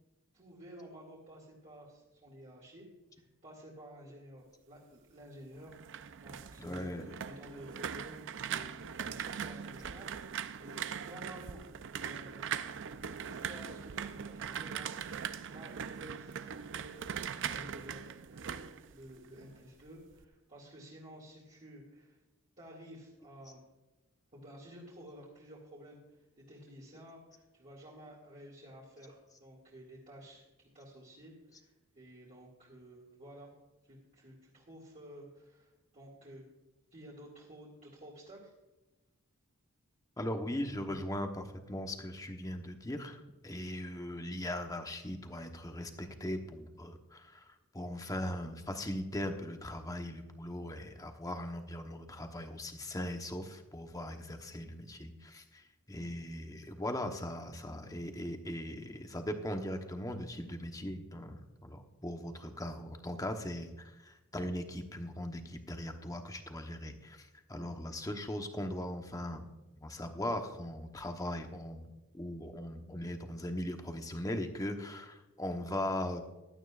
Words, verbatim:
pouvait normalement passer par son hiérarchie, passer par l'ingénieur, l'ingénieur, ouais. Parce que sinon, si tu arrives à... Ben, si tu trouves plusieurs problèmes des techniciens, tu ne vas jamais réussir à faire donc, les tâches qui t'associent. Et donc, euh, voilà, tu, tu, tu trouves euh, donc, euh, qu'il y a d'autres d'autres obstacles? Alors oui, je rejoins parfaitement ce que tu viens de dire. Et euh, l'hiérarchie doit être respectée pour, euh, pour enfin faciliter un peu le travail, le boulot et avoir un environnement de travail aussi sain et sauf pour pouvoir exercer le métier. Et voilà, ça, ça, et, et- et ça dépend directement du type de métier, hein. Alors, pour votre cas, en ton cas, c'est, tu as une équipe, une grande équipe derrière toi que tu dois gérer. Alors, la seule chose qu'on doit enfin savoir quand on travaille en- ou on, on est dans un milieu professionnel est que on va